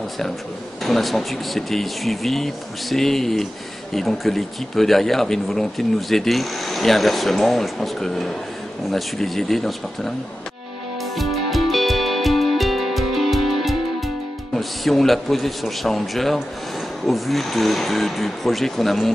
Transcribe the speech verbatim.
C'est la même chose. On a senti que c'était suivi, poussé, et, et donc l'équipe derrière avait une volonté de nous aider, et inversement, je pense qu'on a su les aider dans ce partenariat. Si on l'a posé sur le Challenger, au vu de, de, du projet qu'on a monté,